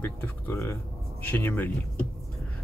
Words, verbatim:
obiektyw, który się nie myli.